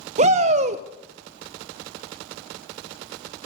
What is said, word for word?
(no speech)